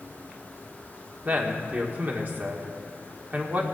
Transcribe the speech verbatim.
Then the Ecumenists said, "And what